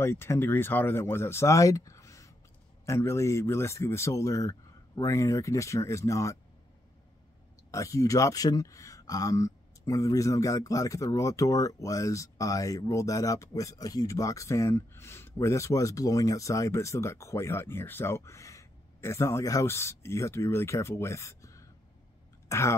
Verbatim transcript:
probably ten degrees hotter than it was outside. And really, realistically, with solar, running an air conditioner is not a huge option. Um, one of the reasons I'm glad I kept the roll-up door was I rolled that up with a huge box fan where this was blowing outside, but it still got quite hot in here. So it's not like a house. You have to be really careful with how